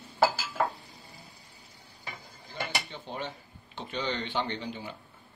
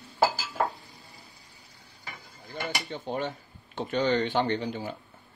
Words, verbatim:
而家咧熄咗火咧，焗咗佢三幾分鐘啦。